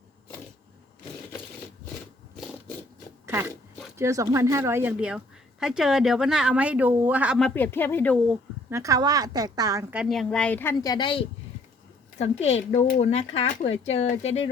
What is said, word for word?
ค่ะเจอ สองพันห้าร้อย อย่างเดียวถ้าเจอเดี๋ยววันหน้าเอามาให้ดูเอามาเปรียบเทียบให้ดูนะคะว่าแตกต่างกันอย่างไรท่านจะได้สังเกตดูนะคะเผื่อเจอจะได้